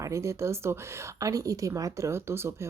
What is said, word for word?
पाणी देत असतो आणि इथे मात्र तो सोफ्या